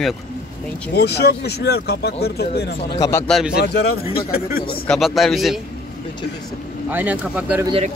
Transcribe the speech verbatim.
Yok. Boş yokmuş bir yer. Kapakları toplayın ama. Kapaklar bizim. Kapaklar bizim. Aynen, kapakları bilerek